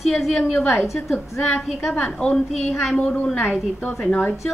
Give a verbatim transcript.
chia riêng như vậy, chứ thực ra khi các bạn ôn thi hai module này thì tôi phải nói trước